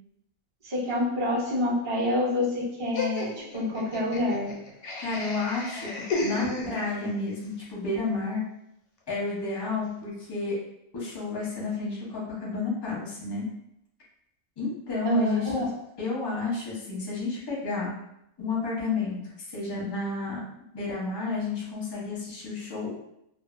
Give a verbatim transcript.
Você quer um próximo à praia ou você quer, tipo, em qualquer lugar? Cara, eu acho na praia mesmo, tipo beira-mar, é o ideal, porque o show vai ser na frente do Copacabana Palace, né? Então, a gente, Aham. eu acho assim, se a gente pegar um apartamento que seja na beira-mar, a gente consegue assistir o show